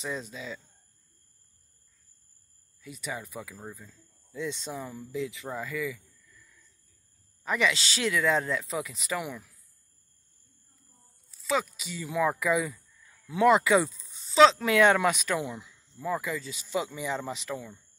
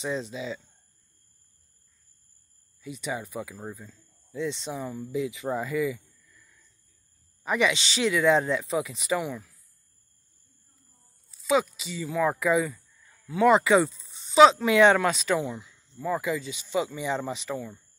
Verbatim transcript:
says that he's tired of fucking roofing. This some bitch right here. I got shitted out of that fucking storm. Fuck you, Marco. Marco fucked me out of my storm. Marco just fucked me out of my storm.